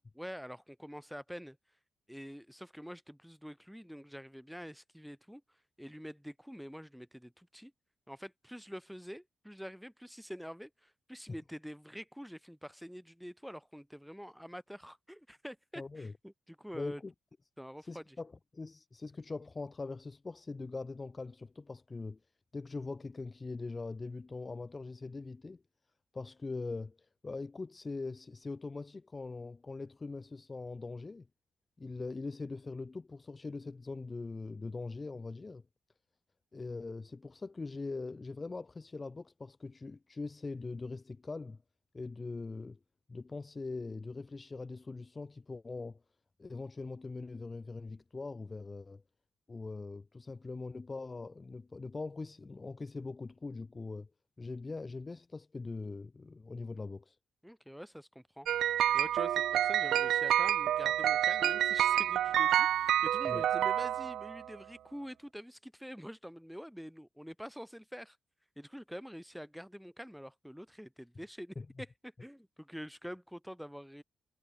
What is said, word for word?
Ouais, alors qu'on commençait à peine. Et sauf que moi j'étais plus doué que lui, donc j'arrivais bien à esquiver et tout, et lui mettre des coups, mais moi je lui mettais des tout petits. Et en fait, plus je le faisais, plus j'arrivais, plus il s'énervait, plus il mettait des vrais coups, j'ai fini par saigner du nez et tout, alors qu'on était vraiment amateurs. Ah ouais. Du coup, Bah, euh, écoute, ça m'a c'est ce que tu refroidi. apprends, c'est c'est ce que tu apprends à travers ce sport, c'est de garder ton calme, surtout parce que dès que je vois quelqu'un qui est déjà débutant amateur, j'essaie d'éviter. Parce que, euh, bah, écoute, c'est c'est- c'est automatique quand, quand l'être humain se sent en danger. Il, il essaie de faire le tout pour sortir de cette zone de, de danger, on va dire. Et euh, c'est pour ça que j'ai euh, j'ai vraiment apprécié la boxe parce que tu, tu essaies de, de rester calme et de, de penser, de réfléchir à des solutions qui pourront éventuellement te mener vers une, vers une victoire ou vers euh, ou euh, tout simplement ne pas ne pas, ne pas encaisser, encaisser beaucoup de coups. Du coup, euh, j'aime bien j'aime bien cet aspect de euh, au niveau de la boxe. Ok, ouais, ça se comprend. Ouais, tu vois, cette personne, j'avais réussi à quand même garder mon calme, même si je saignais du nez et tout. Et tout le monde me Ouais. disait, mais vas-y, mais lui des vrais coups et tout, t'as vu ce qu'il te fait? Moi, j'étais en mode, mais ouais, mais nous, on n'est pas censé le faire. Et du coup, j'ai quand même réussi à garder mon calme alors que l'autre, il était déchaîné. Donc, euh, je suis quand même content d'avoir réussi.